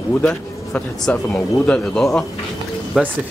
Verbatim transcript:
موجوده، فتحه السقف موجوده، الاضاءه، بس